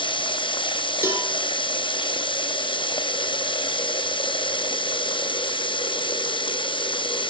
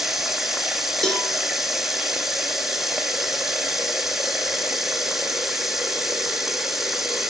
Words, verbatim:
(no speech)